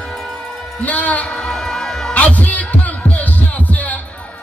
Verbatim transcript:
na afi